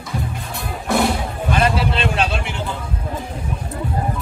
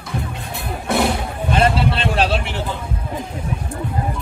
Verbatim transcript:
Ahora te una, dos minutos.